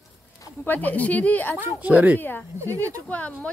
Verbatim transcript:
Shiri achukue pia. Shiri chukua